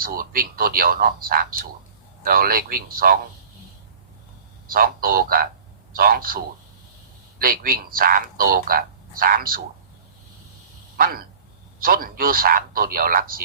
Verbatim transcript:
สูตรวิ่งตัวเดียวเนาะสามสูตรเราเลขวิ่งสองสองตัวกับสองสูตรเลขวิ่งสามตัวกับสามสูตรมันส้นอยู่สามตัวเดียวหลักสิ